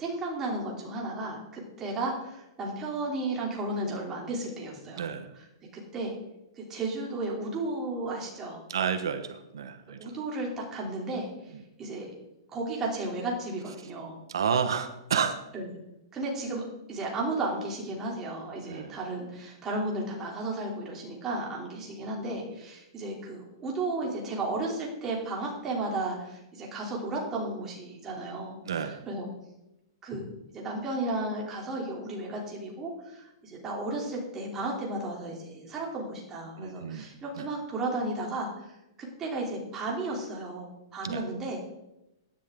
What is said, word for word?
생각나는 것 중 하나가 그때가 남편이랑 결혼한 지 얼마 안 됐을 때였어요. 네. 네 그때 그 제주도에 우도 아시죠? 알죠, 알죠. 네 알죠. 우도를 딱 갔는데 음. 이제 거기가 제 외갓집이거든요. 아. 예. 근데 지금 이제 아무도 안 계시긴 하세요. 이제 네. 다른 다른 분들 다 나가서 살고 이러시니까 안 계시긴 한데 이제 그 우도 이제 제가 어렸을 때 방학 때마다 이제 가서 놀았던 곳이잖아요. 네. 그래서 그 이제 남편이랑 가서 "이게 우리 외갓집이고 이제 나 어렸을 때 방학 때마다 와서 이제 살았던 곳이다." 그래서 음음. 이렇게 네. 막 돌아다니다가 그때가 이제 밤이었어요. 네. 밤이었는데